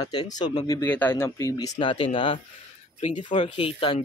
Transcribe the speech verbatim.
natin. So magbibigay tayo ng previous natin na twenty-four K tan